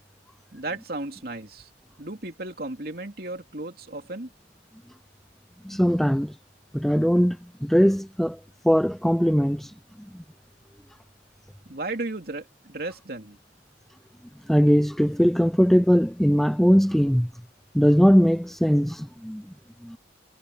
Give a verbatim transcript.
That sounds nice. Do people compliment your clothes often? Sometimes, but I don't dress up for compliments. Why do you dre- dress then? I guess to feel comfortable in my own skin does not make sense.